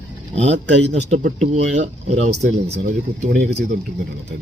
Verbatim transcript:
ആ കൈ നഷ്ടപ്പെട്ടു പോയ ഒരവസ്ഥയിലാണ് സാർ. ഒരു കുത്തുമണിയൊക്കെ ചെയ്തുകൊണ്ടിരുന്നിട്ടാണ് തടി.